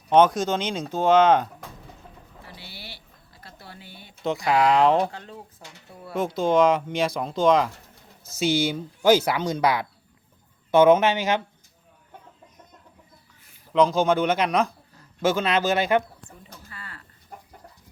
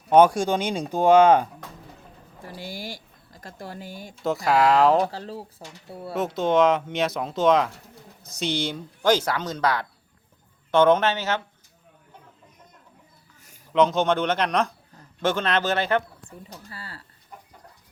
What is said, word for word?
อ๋อคือตัวนี้หนึ่งตัวตัวนี้แล้วก็ตัวนี้ตัวขาวแล้วก็ลูกสองตัวลูกตัวเมียสองตัวสี่เอ้ยสามหมื่นบาทต่อรองได้ไหมครับลองโทรมาดูแล้วกันเนาะเบอร์คุณอาเบอร์อะไรครับศูนย์หกห้า